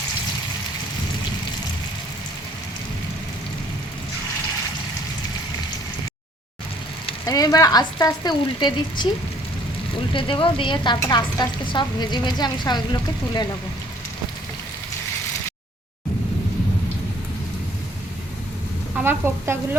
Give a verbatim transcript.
আমি এবার আস্তে আস্তে উল্টে দিচ্ছি, উল্টে দেবো, দিয়ে তারপরে আস্তে আস্তে সব ভেজে ভেজে আমি সব এগুলোকে তুলে নেব। আমার কোপ্তাগুলো